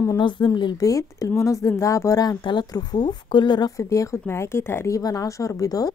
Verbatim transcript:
منظم للبيض. المنظم ده عبارة عن ثلاث رفوف، كل رف بياخد معاكي تقريبا عشر بيضات.